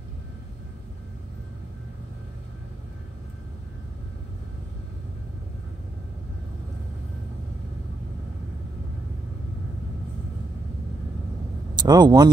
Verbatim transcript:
Oh, one